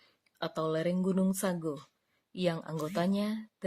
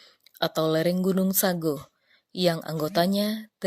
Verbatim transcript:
atau lereng Gunung Sago, yang anggotanya